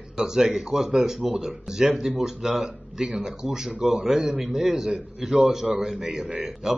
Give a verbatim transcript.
Dat zeg ik, ik was bij zijn moeder. Zef die moest naar dingen naar koersen gaan, rijden niet mee. Ze, ja, ik zou rijden mee rijden. Ja,